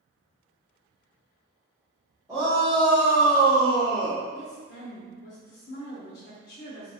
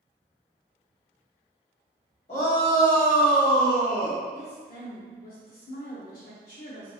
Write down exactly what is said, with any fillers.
Oh! This then was the smile which had cheered us